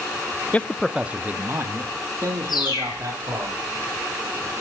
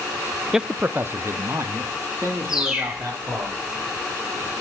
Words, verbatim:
If the professor didn't mind, things were about that far.